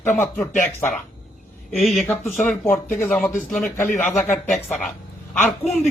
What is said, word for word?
একটা মাত্র ট্যাক্স ছাড়া। এই একাত্তর সালের পর থেকে জামাত ইসলামে খালি রাজাকার ট্যাক্স ছাড়া আর কোন